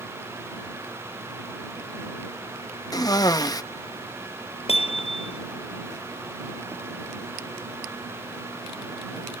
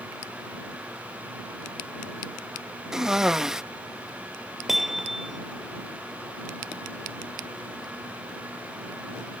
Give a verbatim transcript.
(no speech)